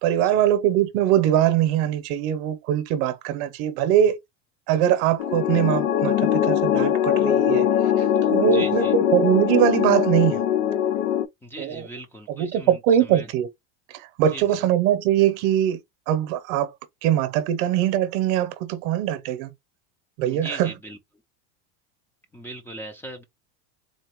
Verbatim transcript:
परिवार वालों के बीच में वो दीवार नहीं आनी चाहिए, वो खुल के बात करना चाहिए। भले अगर आपको अपने माँ माता-पिता से डाँट पड़ रही है, तो वो जी, उसमें जी। कोई शर्मिंदगी वाली बात नहीं है। जी, जी, तो बिल्कुल, कोई तभी तो सम सबको ही समय पड़ती है। जी, बच्चों को जी। समझना चाहिए कि अब आपके माता-पिता नहीं डाँटेंगे आपको तो कौन डाँटेगा? भैया जी, जी, बिल्कुल। बिल्कुल, ऐसा